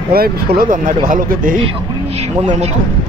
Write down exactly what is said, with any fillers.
ভাই ষোলো দাম না, একটু ভালোকে দেখি মনের মতো।